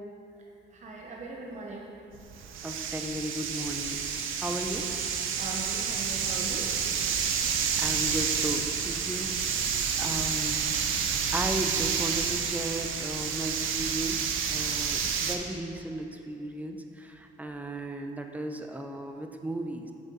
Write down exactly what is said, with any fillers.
Hi, a very good morning. A very, very good morning. How are you? Um, How are you? I'm good too. Thank you. Um, I just wanted to share uh, my experience, uh, very recent experience, and that is uh, with movies.